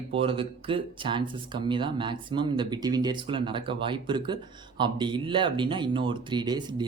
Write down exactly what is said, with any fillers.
போகிறதுக்கு சான்சஸ் கம்மி தான். மேக்ஸிமம் இந்த பிட்வீன் டேட்ஸ்குள்ளே நடக்க வாய்ப்பு இருக்குது. அப்படி இல்லை அப்படின்னா இன்னும் ஒரு த்ரீ டேஸ்